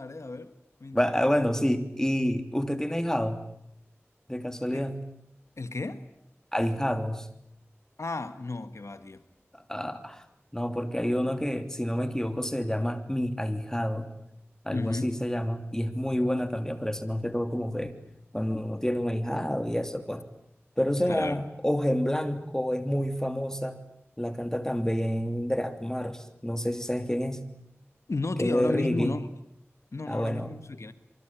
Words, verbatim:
A ver, me Va- ah, interesa. bueno, sí. ¿Y usted tiene ahijado? De casualidad. ¿El qué? Ahijados. Ah, no, que va, tío. Ah, no, porque hay uno que, si no me equivoco, se llama Mi Ahijado. Algo así Ujú. se llama. Y es muy buena también, pero eso más que todo como que cuando uno tiene un ahijado y eso, pues. Pero o Claro. sea, Hoja en Blanco es muy famosa. La canta también Dread Mars. No sé si sabes quién es. No, Que tío, es de ahora mismo reggae. no. No, no, Ah, ahora mismo no bueno. sé quién es.